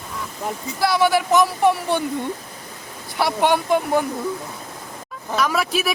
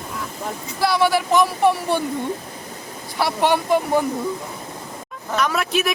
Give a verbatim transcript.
আমাদের পম পম বন্ধু, সব পম পম বন্ধু। আমরা কি